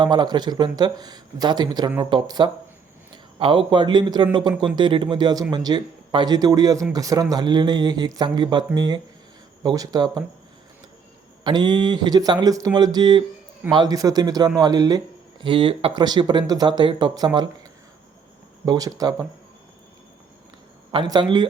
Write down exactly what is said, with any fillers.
आम्हाला अकराशे रुपयांपर्यंत जाते मित्रांनो टॉपचा. आवक वाढली मित्रांनो, पण कोणत्याही रेटमध्ये अजून म्हणजे पाहिजे तेवढी अजून घसरण झालेली नाही आहे. ही एक चांगली बातमी आहे, बघू शकता आपण. आणि हे जे चांगलेच तुम्हाला जे माल दिसत आहे मित्रांनो आलेले, हे अकराशेपर्यंत जात आहे टॉपचा माल, बघू शकता आपण. आणि चांगली